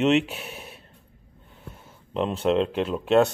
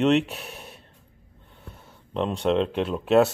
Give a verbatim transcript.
Buick. Vamos a ver qué es lo que hace.